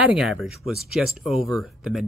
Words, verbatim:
Batting average was just over the mid